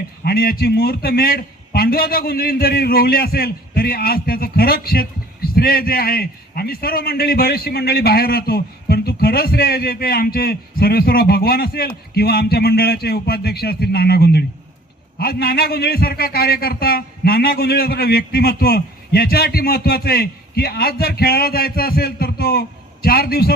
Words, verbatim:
आणि याची मुहूर्तमेढ पांडुदादा गुंजरीन जरी रोवली असेल तरी आज त्याचं खरं क्षेत्र श्रेय जे आहे, आम्ही सर्व मंडळी बरेचशी मंडळी बाहेर राहतो, परंतु खरं श्रेय जे ते आमचे सर्वेश्वर भगवान असेल किंवा आमच्या मंडळाचे उपाध्यक्ष असतील नाना गोंधळी. आज नाना गोंधळी सारखा कार्यकर्ता, नाना गोंधळी सारखं व्यक्तिमत्व याच्यासाठी महत्वाचं आहे की आज जर खेळायला जायचं असेल तर तो चार दिवस